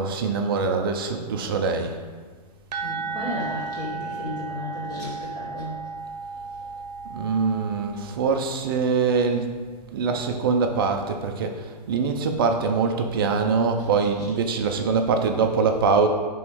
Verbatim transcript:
Si innamorerà del du Soleil. Qual è la parte preferita quando andate sullo spettacolo? Mm, forse la seconda parte, perché l'inizio parte molto piano, poi invece la seconda parte dopo la pausa